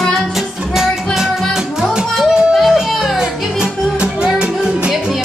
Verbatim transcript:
Francis, the Prairie Flower Mound, roll on with Bobby R. Give me a moon, prairie moon, give me a